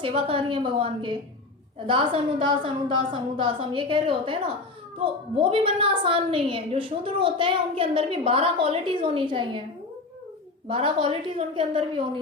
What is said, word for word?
सेवा कर रही हैं भगवान के, दासम दासम दासम दासम ये कह रहे होते हैं ना, तो वो भी बनना आसान नहीं है। जो शूद्र होते हैं उनके अंदर भी बारह क्वालिटीज़ होनी चाहिए, बारह क्वालिटीज़ उनके अंदर भी होनी